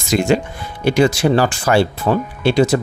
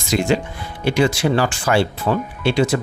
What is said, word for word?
সিরিজের। এটি হচ্ছে নট ফাইভ ফোন, এটি হচ্ছে